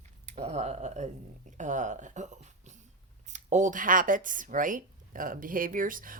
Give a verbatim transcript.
uh, uh, old habits, right? Uh, behaviors,